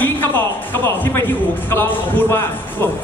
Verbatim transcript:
กระบอกกระบอกที่ไปที่อู่กระบอกเขาพูดว่าบอก